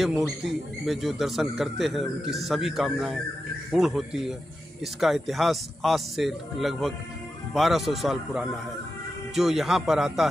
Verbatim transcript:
ये मूर्ति में जो दर्शन करते हैं उनकी सभी कामनाएं पूर्ण होती है। इसका इतिहास आज से लगभग बारह सौ साल पुराना है। जो यहाँ पर आता